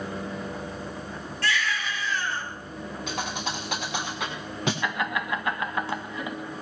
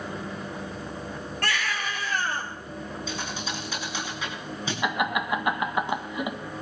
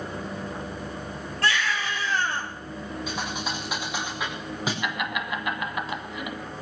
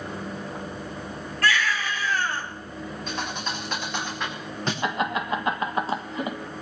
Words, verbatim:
(no speech)